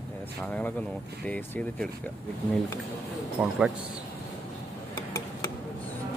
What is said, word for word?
സാധനങ്ങളൊക്കെ നോക്കി ടേസ്റ്റ് ചെയ്തിട്ട് എടുക്കുക. Milk cornflakes